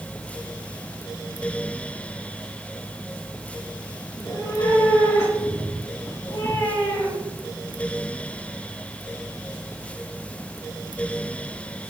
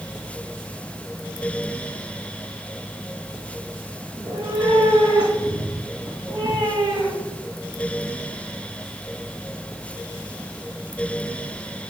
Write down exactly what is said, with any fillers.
(no speech)